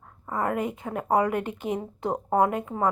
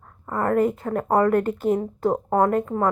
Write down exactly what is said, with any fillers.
আর এইখানে অলরেডি কিন্তু অনেক মানুষ